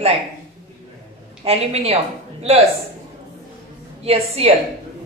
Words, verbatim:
Aluminium plus S C L